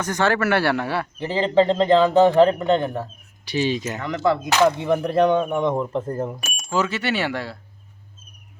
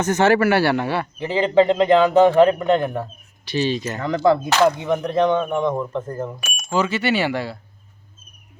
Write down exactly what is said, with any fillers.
ਅਸੀਂ ਸਾਰੇ ਪਿੰਡਾਂ ਜਾਣਾਗਾ। ਜਿਹੜੇ ਜਿਹੜੇ ਪਿੰਡ ਮੈਂ ਜਾਣਦਾ ਸਾਰੇ ਪਿੰਡਾਂ ਜਾਂਦਾ। ਠੀਕ ਹੈ। ਨਾ ਮੈਂ ਭਾਗੀ ਭਾਗੀ ਬੰਦਰ ਜਾਵਾਂ ਨਾ ਮੈਂ ਹੋਰ ਪਾਸੇ ਜਾਵਾਂ। ਹੋਰ ਕਿਤੇ ਨਹੀਂ ਆਂਦਾਗਾ।